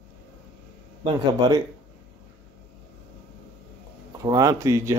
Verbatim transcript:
dhanka bari runaantii